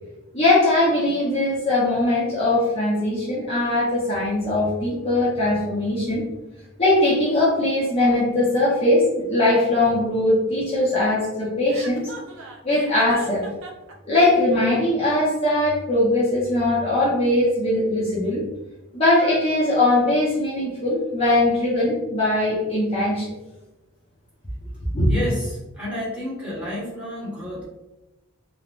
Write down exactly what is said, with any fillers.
Yet, I believe these uh, moments of transition are the signs of deeper transformation, like taking a place beneath the surface. Lifelong growth teaches us the patience with ourselves, like reminding us that progress is not always vi- visible, but it is always meaningful when driven by intention. Yes, and I think lifelong growth